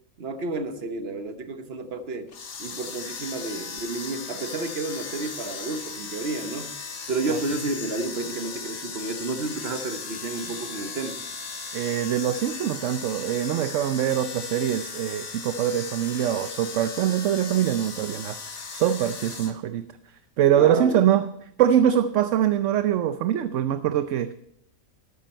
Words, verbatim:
No, qué buena serie, la verdad. Yo creo que fue una parte importantísima de, de mi niñez, a pesar de que era una serie para adultos, en teoría, ¿no? Pero yo, pues, yo soy de la vida, prácticamente crecí con eso. No sé si te restringían un poco con el tema. Eh, de los Simpsons no tanto, eh, no me dejaban ver otras series eh, tipo Padre de Familia o South Park. Bueno, de Padre de Familia no me todavía nada. South Park sí es una joyita. Pero de los Simpsons no, porque incluso pasaban en horario familiar. Pues me acuerdo que